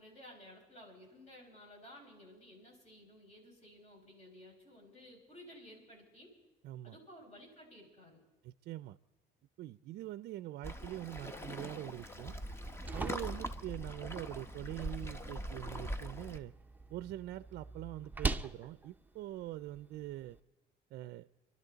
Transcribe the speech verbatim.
வந்து அந்த இடத்துல அவர் இருந்ததுனால தான் நீங்கள் வந்து என்ன செய்யணும் ஏது செய்யணும் அப்படிங்கிறதையாச்சும் வந்து புரிதல் ஏற்படுத்தி ஆமா. அதுக்கும் அவர் வழிகாட்டி இருக்காரு. நிச்சயமா. இப்போ இது வந்து எங்க வாழ்க்கையிலேயே வந்து மறக்க முடியாத ஒரு விஷயம். அவரு வந்து இப்ப நாங்க வந்து அவருடைய தொலைபேசி எண்ண வச்சு வந்து ஒரு சில நேரத்தில அப்பலாம் வந்து பேசிட்டுருக்கிறோம். இப்போ அது வந்து அ